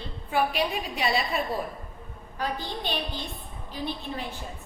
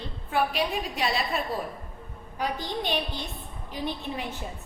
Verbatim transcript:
from Kendriya Vidyalaya, Khargone. Our team name is Unique Inventions.